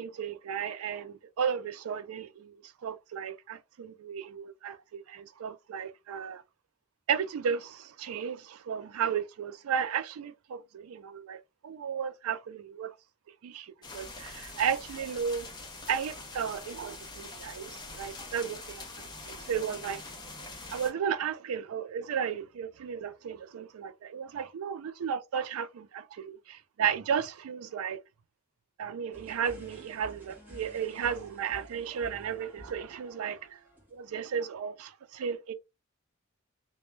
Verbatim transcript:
into a guy, and all of a sudden he stopped like acting the way he was acting, and stopped like uh everything just changed from how it was. So I actually talked to him. I was like, "Oh, what's happening? What's the issue?" Because I actually know I hate uh inconsistent guys. Like that's what thing I'm trying to say. So it was like I was even asking, "Oh, is it that you, your feelings have changed or something like that?" It was like, "No, nothing of such happened actually. That it just feels like." I mean, he has me, he has his, he, he has my attention and everything. So it feels like what's the essence of putting